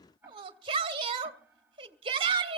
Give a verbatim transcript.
I will kill you! Get out of here!